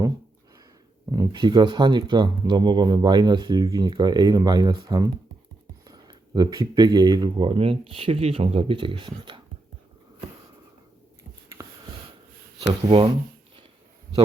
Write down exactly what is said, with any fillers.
음, B가 사니까 넘어가면 마이너스 육이니까 A는 마이너스 삼. 그래서 B 빼기 A를 구하면 칠이 정답이 되겠습니다. 자, 구 번.